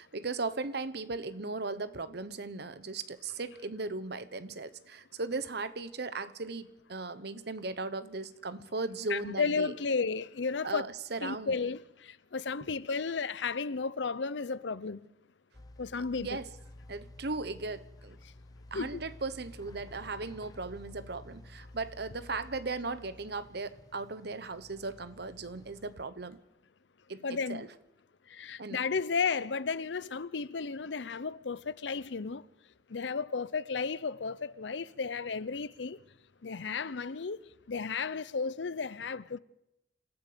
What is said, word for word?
because oftentimes people ignore all the problems and uh, just sit in the room by themselves. So this hard teacher actually uh, makes them get out of this comfort zone that they Absolutely. You know, for uh, surround. people, for some people, having no problem is a problem. For some people. Yes, uh, true. ig- uh, one hundred percent true that uh, having no problem is a problem, but uh, the fact that they are not getting up there out of their houses or comfort zone is the problem it, For them. itself. That And is there. But then, you know, some people, you know, they have a perfect life, you know. They have a perfect life, a perfect wife, they have everything. They have money, they have resources, they have good